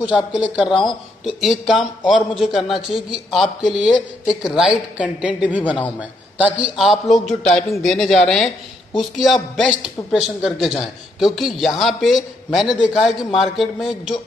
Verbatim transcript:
कुछ आपके लिए कर रहा हूं तो एक काम और मुझे करना चाहिए कि आपके लिए एक राइट कंटेंट भी बनाऊं मैं, ताकि आप लोग जो टाइपिंग देने जा रहे हैं उसकी आप बेस्ट प्रिपरेशन करके जाएं। क्योंकि यहाँ पे मैंने देखा है कि मार्केट में जो